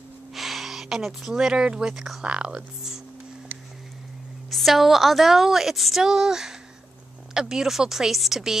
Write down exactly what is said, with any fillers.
and it's littered with clouds. So although it's still a beautiful place to be,